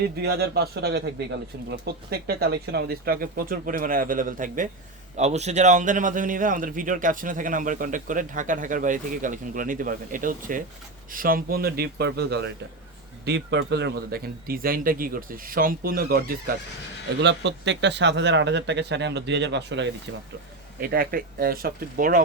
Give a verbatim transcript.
দুই হাজার পাঁচশো টাকায় থাকবে এই কালেকশনগুলো। প্রত্যেকটা কালেকশন আমাদের স্টকে প্রচুর পরিমাণে অ্যাভেলেবেল থাকবে। অবশ্যই যারা অনলাইনের মাধ্যমে নেবেন আমাদের ভিডিওর ক্যাপশনে থাকা নাম্বারে কন্ট্যাক্ট করে ঢাকা ঢাকার বাইরে থেকে কালেকশনগুলো নিতে পারবেন। এটা হচ্ছে সম্পূর্ণ ডিপ পার্পল কালার, এটা ডিপ পার্পলের মধ্যে দেখেন ডিজাইনটা কি করছে, সম্পূর্ণ গর্জিয়াস কাজ। এগুলা প্রত্যেকটা সাত হাজার আট হাজার টাকার শাড়ি আমরা দুই হাজার পাঁচশো টাকা দিচ্ছি মাত্র। এটা একটা সবচেয়ে বড়